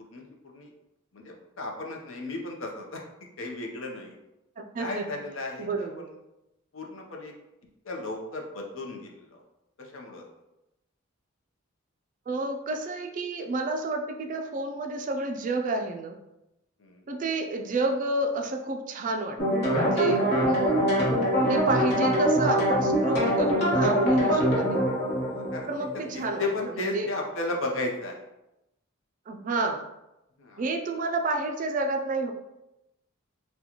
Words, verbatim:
पूर्णची पूर्ण म्हणजे फक्त आपणच नाही, मी पण तसाच आहे. काही वेगळं नाही. काय झालेलं आहे, की बरोबर. आपण पूर्णपणे इतक्या लवकर बदलून गेलेलो आहोत. कशामुळं असं? अ, कसं आहे, की मला असं वाटतं, की त्या फोनमध्ये सगळं जग आहे ना, हं, तर ते जग अ, असं खूप छान वाटतं. म्हणजे अ, ते पाहिजे तसं आपण स्क्रोल करतो ना आपल्या हिशोबाने. हां, तर कारण मग ते त्याच्यात छान दिसते पण वाटतं. तेच म्हणजे जे आपल्याला बघायचं आहे. हां, हां. हे तुम्हाला बाहेरच्या जगात नाही